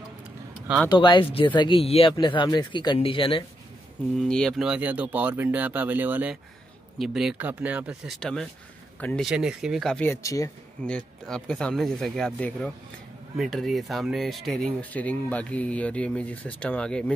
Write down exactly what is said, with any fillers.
हाँ तो गाइस जैसा कि ये अपने सामने इसकी कंडीशन है, ये अपने पास यहाँ तो पावर विंडो यहाँ पे अवेलेबल है, ये ब्रेक का अपने यहाँ पे सिस्टम है। कंडीशन इसकी भी काफ़ी अच्छी है, ये आपके सामने जैसा कि आप देख रहे हो। मीटर ये सामने, स्टीयरिंग स्टीयरिंग बाकी और ये म्यूजिक सिस्टम आगे।